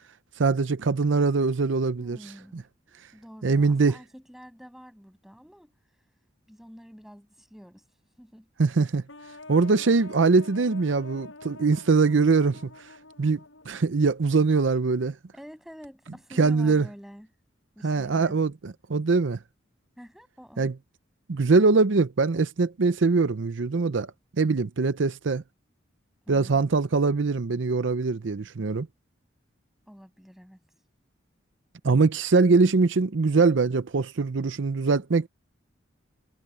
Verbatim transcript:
Sadece kadınlara da özel olabilir. Hmm, doğru. Emin Aslında değil. erkeklerde var burada ama biz onları biraz dışlıyoruz. Orada şey aleti değil mi ya bu? T- Insta'da görüyorum. Bir ya, uzanıyorlar böyle. Evet, evet, asılıyorlar Kendileri. böyle bir He, a- şeylere. o, o değil mi? Hı hı, o o. Ya, güzel olabilir. Ben esnetmeyi seviyorum vücudumu da. Ne bileyim pilateste biraz Hmm, hantal kalabilirim. Beni yorabilir diye düşünüyorum. olabilir, evet. Ama kişisel gelişim için güzel bence. Postür duruşunu düzeltmek